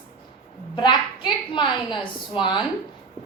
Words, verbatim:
bracket minus one